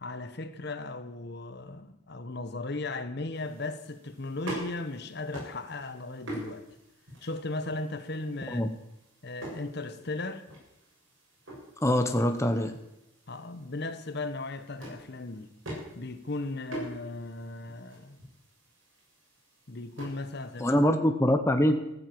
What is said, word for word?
على فكرة او او نظرية علمية، بس التكنولوجيا مش قادرة تحققها لغاية دلوقتي. شفت مثلا انت فيلم انترستيلر؟ اه اتفرجت عليه. آه بنفس بقى النوعية بتاعت الافلام دي، بيكون آه بيكون مثلا زي وانا برضو اتفرجت عليه